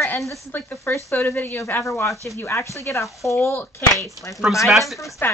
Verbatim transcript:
And this is like the first soda video you've ever watched. If you actually get a whole case, like from Smash, from Smash